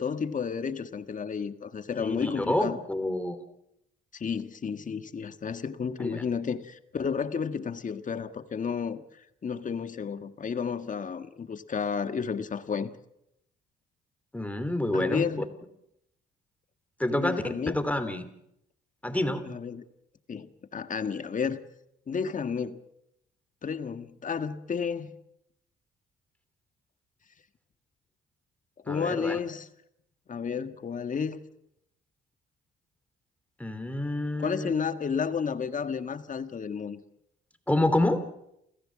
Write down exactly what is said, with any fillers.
todo tipo de derechos ante la ley, entonces era muy Qué complicado. loco. Sí, sí, sí, sí, hasta ese punto, Ay, imagínate. Pero habrá que ver qué tan cierto era, porque no, no estoy muy seguro. Ahí vamos a buscar y revisar fuentes. mm, muy A bueno. ver, ¿Te toca a ti? Me déjame, toca a mí. A ti, ¿no? a ver, sí, a, a mí, a ver, déjame preguntarte, A ver, ¿cuál dale. es, a ver, cuál es, cuál es Mm, el, na- el lago navegable más alto del mundo? ¿Cómo, cómo?